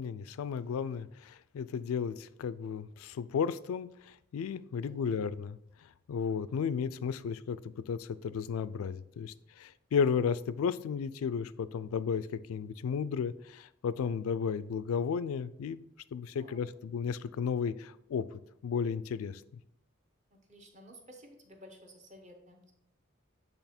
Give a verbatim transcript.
Самое главное- это делать как бы с упорством и регулярно. Вот. Ну, имеет смысл еще как-то пытаться это разнообразить. То есть первый раз ты просто медитируешь, потом добавить какие-нибудь мудры, потом добавить благовония, и чтобы всякий раз это был несколько новый опыт, более интересный. Отлично. Ну, спасибо тебе большое за советы.